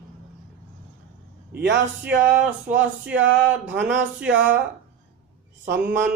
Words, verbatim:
यस्य स्वस्य धनस्य सम्मान